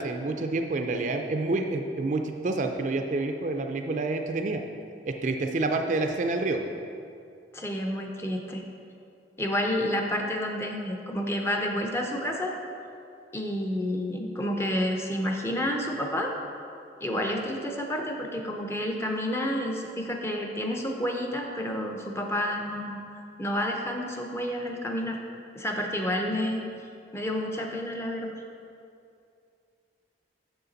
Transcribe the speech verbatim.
hace mucho tiempo, en realidad es muy, es, es muy chistosa, aunque uno ya esté viejo, la película es entretenida. Es triste sí la parte de la escena del río. Sí, es muy triste. Igual la parte donde como que va de vuelta a su casa y como que se imagina a su papá. Igual es triste esa parte porque como que él camina y se fija que tiene sus huellitas, pero su papá no, no va dejando sus huellas al caminar. Esa parte igual me, me dio mucha pena, la verdad.